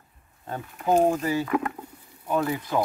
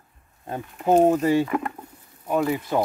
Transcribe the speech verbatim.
and pour the olives on.